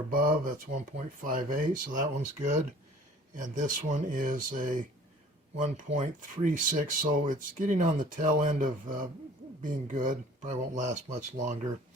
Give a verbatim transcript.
above, that's one point five eight, so that one's good. And this one is a one point three six, so it's getting on the tail end of uh, being good. Probably won't last much longer.